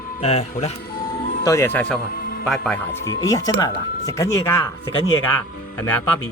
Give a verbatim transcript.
誒，好啦，多謝晒收看，拜拜，下次見。哎呀，真係嗱，食緊嘢噶，食緊嘢噶，係咪啊，芭比？